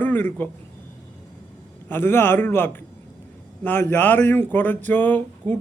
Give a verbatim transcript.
அருள் இருக்கும். அதுதான் அருள் வாக்கு. நான் யாரையும் குறைச்சோ கூ